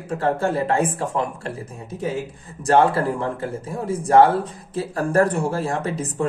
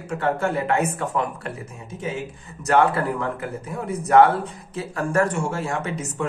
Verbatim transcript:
प्रकार का लेटाइस का फॉर्म कर लेते हैं, ठीक है, एक जाल का निर्माण कर लेते हैं और इस जाल के अंदर जो होगा यहाँ पे डिस्पर्सन